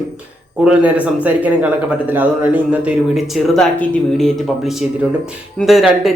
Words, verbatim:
കൂടുതൽ നേരം സംസാരിക്കാനും കാണാൻ പറ്റത്തില്ല. അതുകൊണ്ടാണ് ഇന്നത്തെ ഒരു വീഡിയോ ചെറുതാക്കിയിട്ട് വീഡിയോ ആയിട്ട് പബ്ലിഷ് ചെയ്തിട്ടുണ്ട്. ഇന്നത്തെ രണ്ട്